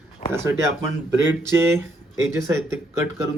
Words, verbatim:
त्यासाठी आपण ब्रेडचे एजेस आहेत ते कट करून